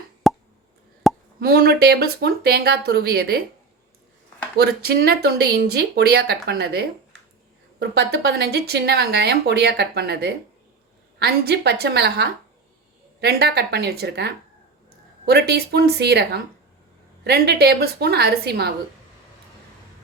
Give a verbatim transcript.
மூணு table spoon தேங்காய் துருவியது, ஒரு சின்ன துண்டு இஞ்சி பொடியாக கட் பண்ணது, ஒரு பத்து பதினஞ்சு சின்ன வெங்காயம் பொடியாக கட் பண்ணது, அஞ்சு பச்சை மிளகாய் ரெண்டாக கட் பண்ணி வச்சுருக்கேன், ஒரு டீஸ்பூன் சீரகம், ரெண்டு டேபிள் ஸ்பூன் அரிசி மாவு.